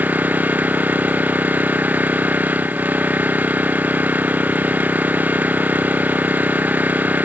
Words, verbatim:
(no speech)